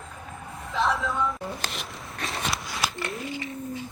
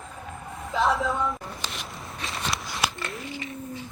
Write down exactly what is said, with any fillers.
Daha devam.